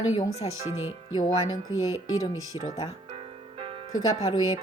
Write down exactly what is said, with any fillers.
용사시니 여호와는 그의 이름이시로다. 그가 바로의